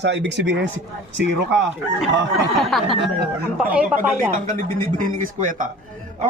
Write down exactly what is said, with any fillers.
Sa ibig sabihin, si, zero ka. Uh, Pagpagalitan ka ni binibini ng eskweta.